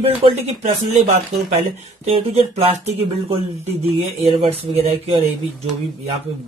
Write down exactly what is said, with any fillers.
build quality की personally बात करूं पहले तो ए टू जेड प्लास्टिक की बिल्ड क्वालिटी दी है, एयरबड्स वगैरह की और ये भी जो भी यहाँ पे